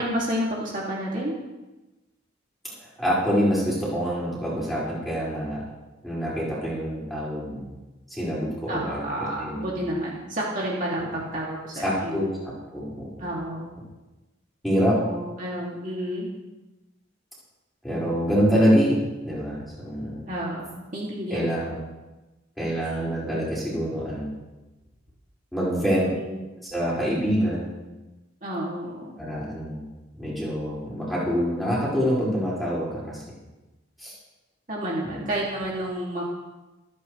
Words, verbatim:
Ano ba sa'yo pag-usapan natin? Actually, mas gusto ko ngang pag-usapan kaya nga nung nakita ko yung tawag mo, sinagot ko Oo, agad ah, kasi buti naman. Sakto rin pala ang pagtawag ko sa'yo. saktong-sakto, oo. Oo. Hirap. Oo, pero mm. Pero ganun talaga, eh, 'di ba? So, Oo, naiintindihan ko. kailangan kailangan lang talaga siguro ano, mag-vent sa kaibigan Oo. para ano, medyo makatu nakakatulong 'pag tumatawag ka kasi. Tama naman, kahit naman nung mag